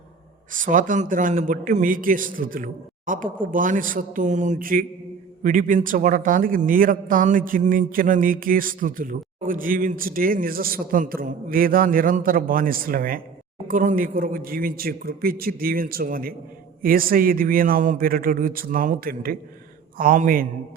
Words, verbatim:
స్వాతంత్రాన్ని బట్టి మీకే స్తుతులు. పాపపు బానిసత్వం నుంచి విడిపించబడటానికి నీ రక్తాన్ని చిందించిన నీకే స్తుతులు. జీవించుటే నిజ స్వతంత్రం లేదా నిరంతర బానిసలమే. ఒక్కరూ నీ కొరకు జీవించి కృపించి దీవించమని యేసయ్య దివ్యనామం పేరిట అడుగుచున్నాము తండ్రి. ఆమేన్.